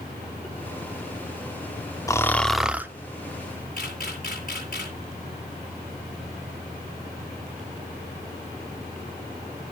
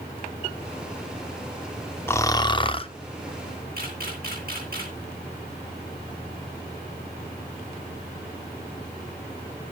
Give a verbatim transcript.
(no speech)